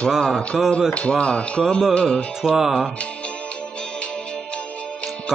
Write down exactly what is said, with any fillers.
Toi, comme toi, comme toi.